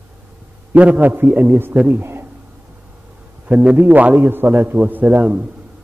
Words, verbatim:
يرغب في أن يستريح. فالنبي عليه الصلاة والسلام